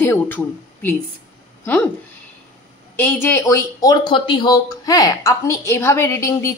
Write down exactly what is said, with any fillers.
উঠুন প্লিজ। হুম এই যে ওই ওর ক্ষতি হোক, হ্যাঁ আপনি এইভাবে রিডিং দিচ্ছেন